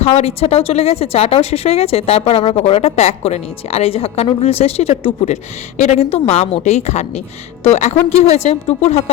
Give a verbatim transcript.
খাওয়ার ইচ্ছাটাও চলে গেছে, চাটাও শেষ হয়ে গেছে। তারপর আমরা পকোড়াটা প্যাক করে নিয়েছি। আর এই যে হাক্কা নুডলস এসছে, এটা টুপুরের, এটা কিন্তু মা মোটেই খাননি। তো এখন কি হয়েছে, টুপুর হাক্কা